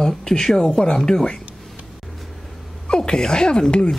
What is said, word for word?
to show what I'm doing. Okay, I haven't glued